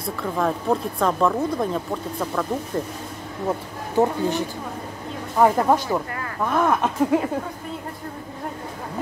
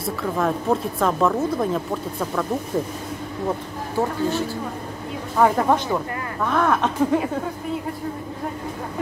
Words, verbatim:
Закрывают. Портится оборудование, портятся продукты. Вот, торт лежит. А, это ваш торт? Да. А! Я просто не хочу выдержать.